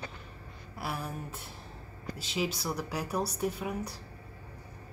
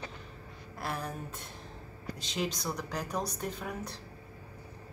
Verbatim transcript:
and the shapes of the petals different.